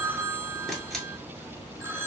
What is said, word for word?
(no speech)